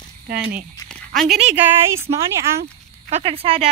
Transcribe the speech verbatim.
Gani. Ang gani guys, mao ni ang pagkalsada